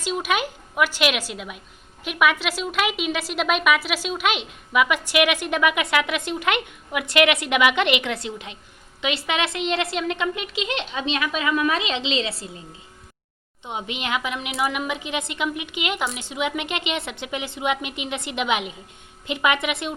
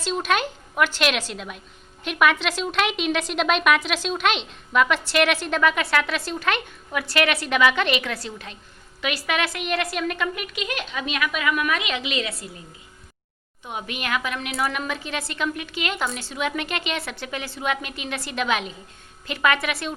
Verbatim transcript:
रस्सी उठाई और छः रस्सी दबाई, फिर पाँच रस्सी उठाई, तीन रस्सी दबाई, पाँच रस्सी उठाई, वापस छः रस्सी दबाकर सात रस्सी उठाई और छः रस्सी दबाकर एक रस्सी उठाई। तो इस तरह से ये रस्सी हमने कंप्लीट की है। अब यहाँ पर हम हमारी अगली रस्सी लेंगे। तो अभी यहाँ पर हमने नौ नंबर की रस्सी कंप्लीट की है। तो हमने शुरुआत में क्या किया है, सबसे पहले शुरुआत में तीन रस्सी दबा ली है, फिर पाँच रस्सी